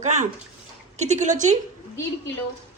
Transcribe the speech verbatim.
का किती किलोची? दीड किलो.